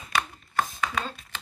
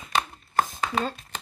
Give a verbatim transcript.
No.